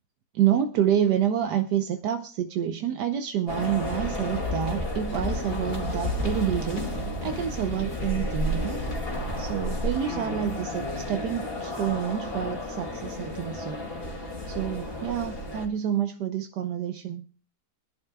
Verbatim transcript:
You know, today, whenever I face a tough situation, I just remind myself that if I survive that terrible day, I can survive anything, you know. So, failures are like the step- stepping stones for success, I think so. So, yeah, thank you so much for this conversation.